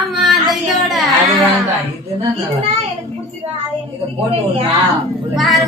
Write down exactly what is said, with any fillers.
ஆமா